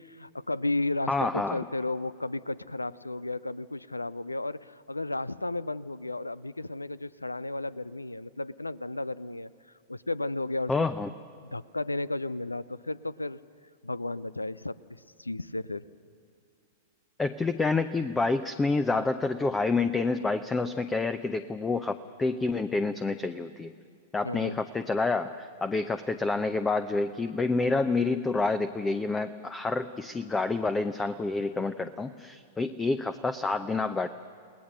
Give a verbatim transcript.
और कभी हाँ रास्ते में हाँ। चलते रहो, कभी कुछ खराब से हो गया, कभी कुछ खराब हो गया, और अगर रास्ता में बंद हो गया, और अभी के समय का जो सड़ाने वाला गर्मी है, मतलब इतना गंदा गर्मी है, उस पे बंद हो गया और हाँ साथ में हाँ। धक्का देने का जो मिला, तो फिर तो फिर भगवान बचाए इस सब इस चीज से फिर। एक्चुअली क्या है ना कि बाइक्स में ज्यादातर जो हाई मेंटेनेंस बाइक्स है ना उसमें क्या है यार कि देखो वो हफ्ते की मेंटेनेंस होनी चाहिए होती है कि आपने एक हफ्ते चलाया। अब एक हफ्ते चलाने के बाद जो है कि भाई मेरा मेरी तो राय देखो यही है, मैं हर किसी गाड़ी वाले इंसान को यही रिकमेंड करता हूँ भाई एक हफ्ता सात दिन आप गाड़ी